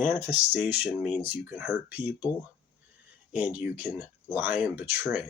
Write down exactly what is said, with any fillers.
Manifestation means you can hurt people and you can lie and betray.